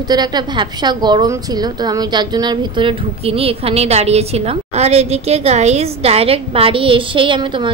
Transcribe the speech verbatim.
ভিতরে একটা ভ্যাপসা গরম ছিল, তো আমি যার জন্য আর ভিতরে ঢুকিনি, এখানেই দাঁড়িয়েছিলাম। আর এদিকে গাইস ডাইরেক্ট বাড়ি এসেই আমি তোমার